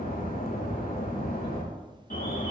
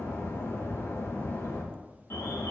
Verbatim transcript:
(no speech)